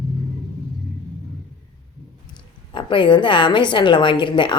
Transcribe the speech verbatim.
அப்புறம் இது வந்து அமேசானில் வாங்கியிருந்தேன்.